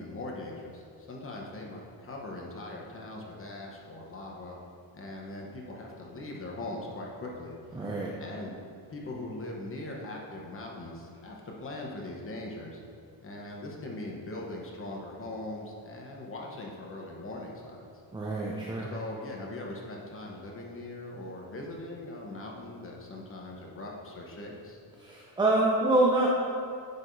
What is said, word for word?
even more dangerous. Sometimes they might cover entire towns with ash or lava, and then people have to leave their homes quite quickly. Right. And people who live near active mountains have to plan for these dangers. And this can mean building stronger homes and watching for early warning signs. Right, sure. So, yeah, have you ever spent time living near or visiting a mountain that sometimes erupts or shakes? Uh, well, not